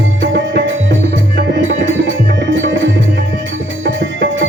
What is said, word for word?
(no speech)